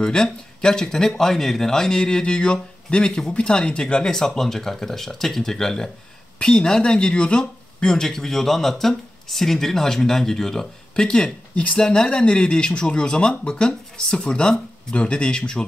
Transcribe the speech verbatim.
böyle. Gerçekten hep aynı eğriden aynı eğriye değiyor. Demek ki bu bir tane integralle hesaplanacak arkadaşlar. Tek integralle. Pi nereden geliyordu? Bir önceki videoda anlattım. Silindirin hacminden geliyordu. Peki x'ler nereden nereye değişmiş oluyor o zaman? Bakın sıfırdan dörde değişmiş oluyor.